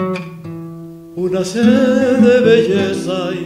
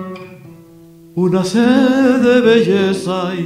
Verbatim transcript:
una sed de belleza